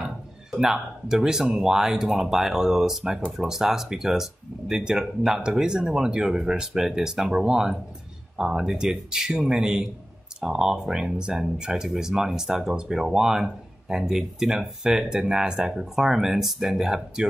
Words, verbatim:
Now, the reason why you don't want to buy all those microflow stocks because they did now the reason they want to do a reverse split is number one, uh, they did too many uh, offerings and tried to raise money. Stock goes below one, and they didn't fit the NASDAQ requirements. Then they have to do